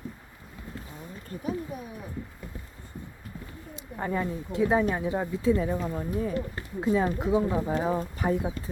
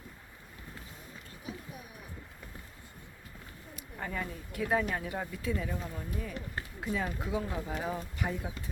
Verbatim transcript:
아, 계단이가 아니 아니 계단이 아니라 밑에 내려가면 언니 그냥 그건가 봐요. 바위 같은.